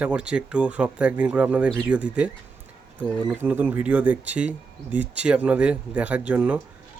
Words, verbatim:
চেষ্টা করছি একটু সপ্তাহে একদিন করে আপনাদের ভিডিও দিতে। তো নতুন নতুন ভিডিও দেখছি দিচ্ছি আপনাদের দেখার জন্য।